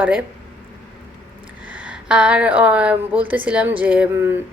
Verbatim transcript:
করে। আর বলতেছিলাম যে